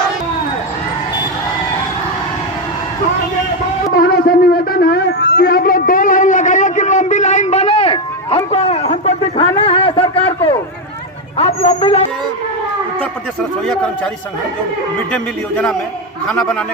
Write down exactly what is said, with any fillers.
से निवेदन है कि आप लोग दो लाइन लगाइए कि लंबी लाइन बने। हमको हमको दिखाना है सरकार को। आप लंबी लाइन। उत्तर प्रदेश रसोइया कर्मचारी संघ है जो मिड डे मील योजना में खाना बनाने